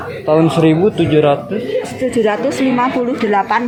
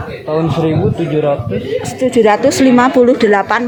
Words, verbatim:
tahun seribu tujuh ratus lima puluh delapan